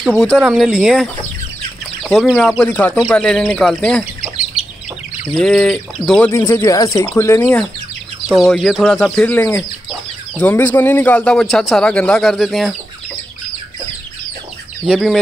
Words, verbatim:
कबूतर हमने लिए हैं, वो भी मैं आपको दिखाता हूँ। पहले इन्हें निकालते हैं। ये दो दिन से जो है सही खुले नहीं है, तो ये थोड़ा सा फिर लेंगे। ज़ोंबीज़ को नहीं निकालता, वो छत सारा गंदा कर देते हैं। ये भी मेरे